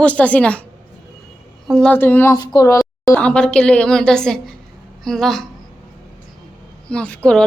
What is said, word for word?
বুঝতেছি না। আল্লাহ তুমি মাফ করো, আবার কেলে মনে আছে, আল্লাহ মাফ করো।